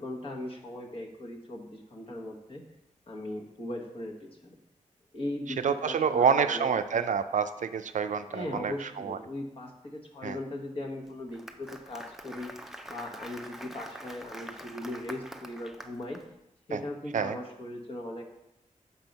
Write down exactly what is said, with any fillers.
ঘন্টা আমি সময় ব্যয় করি চব্বিশ ঘন্টার মধ্যে আমি মোবাইল ফোনের পিছনে। এই সেটাও তো বিষয়টা আসলে আসলে অনেক অনেক সময়, তাই না? পাঁচ থেকে ছয় ঘন্টা হ্যাঁ, অনেক অবশ্যই। সময়। ওই পাঁচ থেকে ছয় হ্যাঁ, ঘন্টা যদি আমি কোনো ব্যক্তিগত কাজ করি বা আমি যদি বাসায় আমি যদি রেস্ট করি বা ঘুমাই, হ্যাঁ, সেটাও কিন্তু হ্যাঁ। আমার শরীরের জন্য অনেক